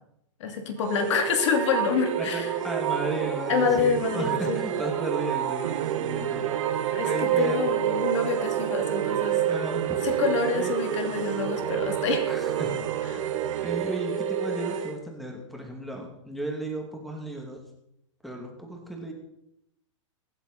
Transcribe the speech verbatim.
Ese equipo blanco que se me fue el nombre. Al Madrid. Al Madrid, al Madrid, sí. Estás perdiendo. Es que tengo un novio que es FIFA, entonces sé colores, ubicarme en los logos, pero hasta ahí. Eh, Oye, ¿qué tipo de libros te gustan leer? Por ejemplo, yo he leído pocos libros, pero los pocos que leí